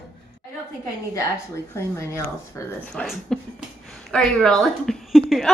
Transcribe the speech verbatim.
I don't think I need to actually clean my nails for this one. Are you rolling? Yeah.